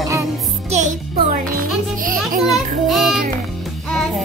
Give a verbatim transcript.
and skateboarding and, and glitter. And,